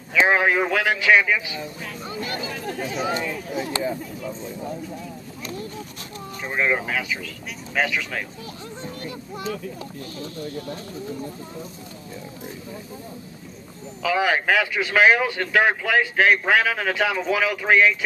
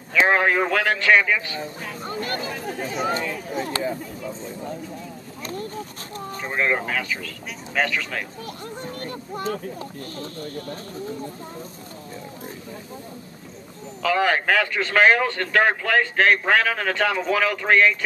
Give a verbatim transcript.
Here are your women champions. Yeah, lovely. Okay, we're going to go to Masters. Masters male. All right, Masters males in third place, Dave Brannon in a time of one oh three eighteen.